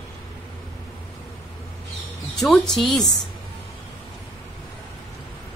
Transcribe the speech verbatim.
जो चीज